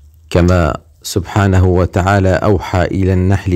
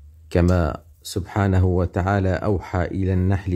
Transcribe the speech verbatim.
كما سبحانه وتعالى أوحى إلى النحل